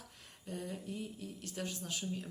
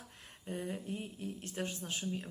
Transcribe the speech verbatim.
i, i, i też z naszymi